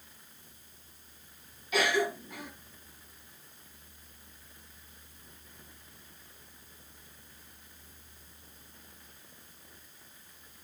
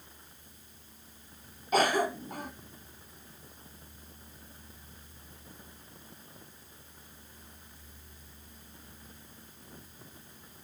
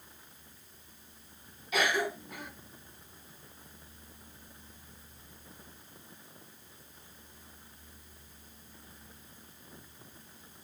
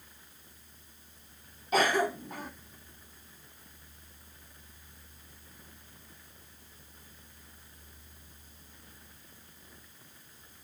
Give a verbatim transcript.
(no speech)